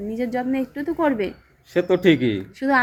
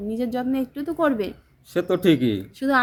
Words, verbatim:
নিজের যত্ন একটু তো করবে, সে তো ঠিকই, শুধু